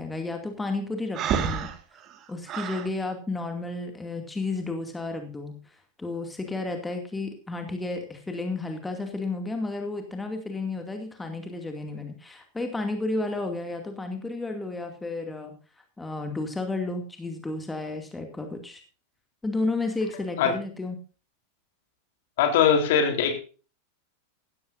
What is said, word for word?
जाएगा, या तो पानी पूरी रखो ही नहीं, उसकी जगह आप नॉर्मल चीज़ डोसा रख दो। तो उससे क्या रहता है कि हाँ ठीक है, फिलिंग हल्का सा फिलिंग हो गया, मगर वो इतना भी फिलिंग नहीं होता कि खाने के लिए जगह नहीं बने। वही पानी पूरी वाला हो गया, या तो पानी पूरी कर लो या फिर अ, अ, डोसा कर लो, चीज़ डोसा है इस टाइप का कुछ। तो दोनों में से एक सिलेक्ट कर हाँ लेती हूँ। हाँ, तो फिर एक